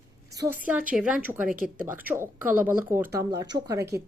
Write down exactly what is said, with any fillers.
Sosyal çevren çok hareketli bak. Çok kalabalık ortamlar, çok hareketli